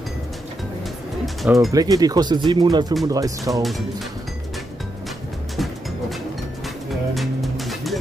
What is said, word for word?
Äh, Blackie, die kostet siebenhundertfünfunddreißigtausend.